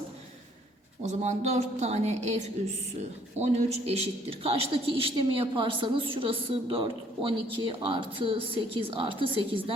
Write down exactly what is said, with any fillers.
O zaman dört tane f üssü on üç eşittir. Karşıdaki işlemi yaparsanız şurası dört, on iki artı sekiz artı sekizden